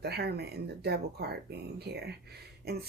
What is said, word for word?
the Hermit and the Devil card being here. And